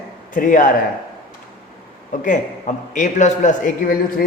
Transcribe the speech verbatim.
Three आ रहा है। Okay, अब a प्लस प्लस, a की वैल्यू थ्री